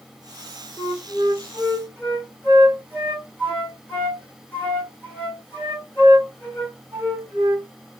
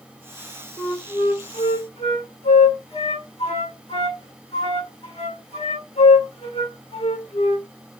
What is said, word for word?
(no speech)